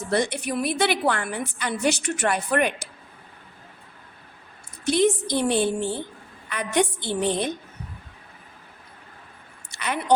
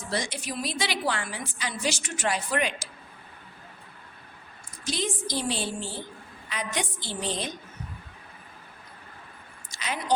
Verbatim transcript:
if you meet the requirements and wish to try for it. Please email me at this email and